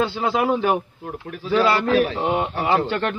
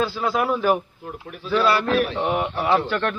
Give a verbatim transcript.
दर्शनास आणून द्यावं. जर आम्ही आमच्याकडनं